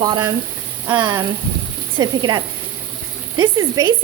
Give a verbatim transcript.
bottom um, to pick it up. This is basically